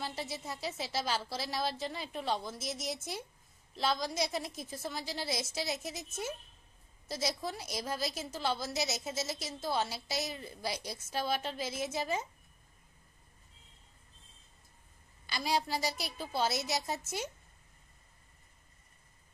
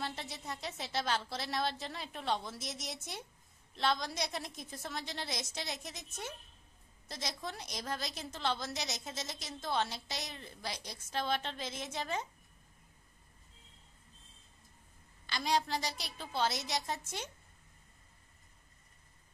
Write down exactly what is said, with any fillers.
পরিমাণটা যে থাকে সেটা বার করে নেওয়ার জন্য একটু লবণ দিয়ে দিয়েছি। লবণ দিয়ে এখানে কিছু সময়ের জন্য রেস্টে রেখে দিচ্ছি। তো দেখুন এভাবে কিন্তু লবণ দিয়ে রেখে দিলে কিন্তু অনেকটাই এক্সট্রা ওয়াটার বেরিয়ে যাবে। আমি আপনাদেরকে একটু পরেই দেখাচ্ছি।